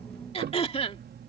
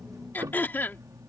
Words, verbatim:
(no speech)